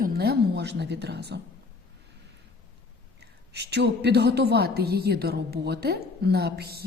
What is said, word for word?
не можна відразу. Щоб підготувати її до роботи, необхідно